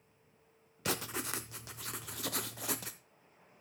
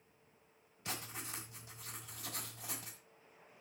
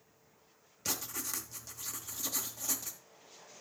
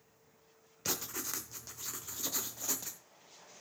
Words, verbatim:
(no speech)